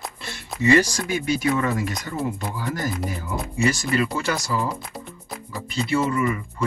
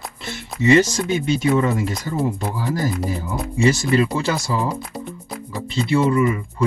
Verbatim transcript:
유에스비 비디오라는 게 새로 뭐가 하나 있네요. 유에스비를 꽂아서 뭔가 비디오를